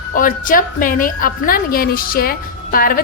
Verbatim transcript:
और जब मैंने अपना यह निश्चय पार्वती